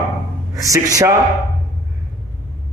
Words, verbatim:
शिक्षा